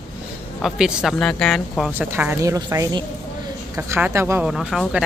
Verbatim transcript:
ออฟฟิศสำนักงานของสถานีรถไฟนี่กับค้าแต่ว่าเนาะเฮาก็